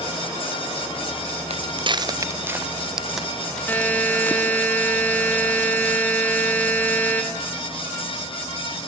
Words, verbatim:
(no speech)